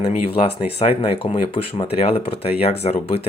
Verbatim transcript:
на мій власний сайт, на якому я пишу матеріали про те, як заробити